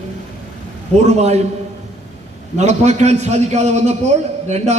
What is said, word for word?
പൂർണ്ണമായും നടപ്പാക്കാൻ സാധിക്കാതെ വന്നപ്പോൾ രണ്ടാം